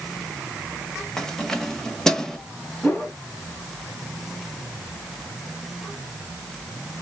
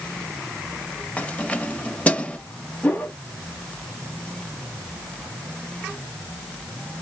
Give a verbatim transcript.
(no speech)